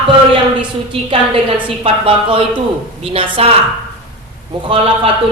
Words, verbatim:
Apa yang disucikan dengan sifat baqa itu binasa, mukhalafatul